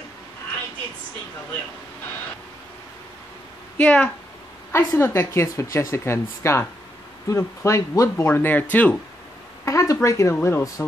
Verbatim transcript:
I did stink a little. Yeah, I set up that kiss with Jessica and Scott. Threw the plank woodboard in there too. I had to break it a little so